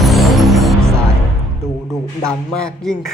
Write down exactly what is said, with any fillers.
ดูดุดันมากยิ่งขึ้น